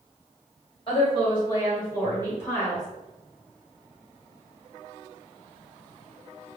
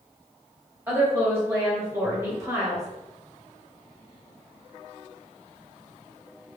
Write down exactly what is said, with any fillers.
Other clothes lay on the floor in neat piles.